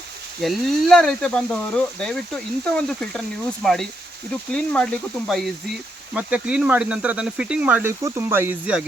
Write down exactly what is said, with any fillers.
ಎಲ್ಲ ರೈತ ಬಾಂಧವರು ದಯವಿಟ್ಟು ಇಂಥ ಒಂದು ಫಿಲ್ಟರ್ನ ಯೂಸ್ ಮಾಡಿ. ಇದು ಕ್ಲೀನ್ ಮಾಡಲಿಕ್ಕೂ ತುಂಬ ಈಸಿ, ಮತ್ತು ಕ್ಲೀನ್ ಮಾಡಿದ ನಂತರ ಅದನ್ನು ಫಿಟ್ಟಿಂಗ್ ಮಾಡಲಿಕ್ಕೂ ತುಂಬ ಈಸಿ ಆಗಿದೆ.